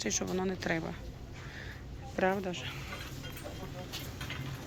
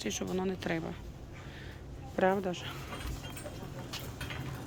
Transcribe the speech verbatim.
що воно не треба. Правда ж?